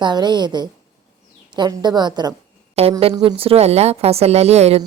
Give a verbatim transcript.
തവണ ഏത്? രണ്ട് മാത്രം. എം എൻ ഗുൻസറും അല്ല, ഫസൽ അലി ആയിരുന്നു.